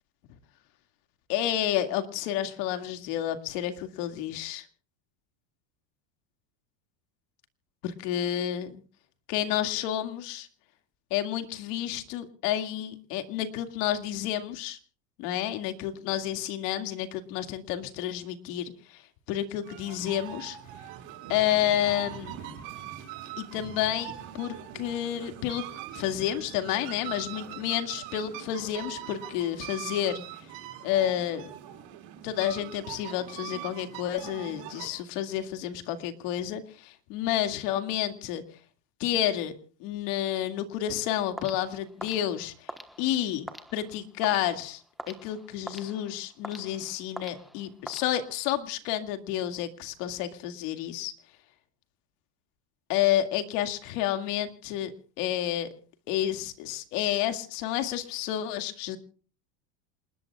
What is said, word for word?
É obedecer às palavras dele, obedecer àquilo que ele diz. Porque quem nós somos é muito visto em, naquilo que nós dizemos, não é? E naquilo que nós ensinamos e naquilo que nós tentamos transmitir por aquilo que dizemos. Um, e também porque pelo que fazemos também, né? Mas muito menos pelo que fazemos, porque fazer uh, toda a gente é possível de fazer qualquer coisa, se fazer, fazemos qualquer coisa, mas realmente ter na, no coração a palavra de Deus e praticar aquilo que Jesus nos ensina, e só, só buscando a Deus é que se consegue fazer isso. Uh, é que acho que realmente é, é, é, é, são essas pessoas que